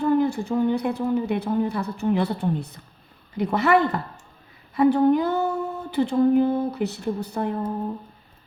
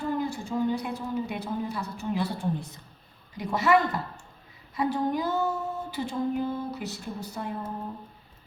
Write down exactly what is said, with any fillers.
종류, 두 종류, 세 종류, 네 종류, 다섯 종류, 여섯 종류 있어. 그리고 하이가 한 종류, 두 종류, 글씨를 못 써요.